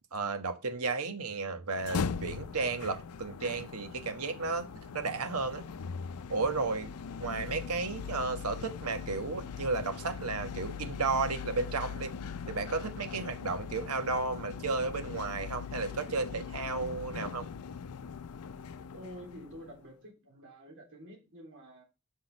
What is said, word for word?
Ờ, đọc trên giấy nè và chuyển trang, lật từng trang thì cái cảm giác nó nó đã hơn á. Ủa rồi ngoài mấy cái uh, sở thích mà kiểu như là đọc sách là kiểu indoor đi, là bên trong đi, thì bạn có thích mấy cái hoạt động kiểu outdoor mà chơi ở bên ngoài không? Hay là có chơi thể thao nào không? Tôi thì tôi đặc biệt thích bóng đá với cả tennis, nhưng mà